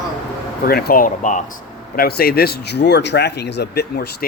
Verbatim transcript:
we're going to call it a box. But I would say this drawer tracking is a bit more stable.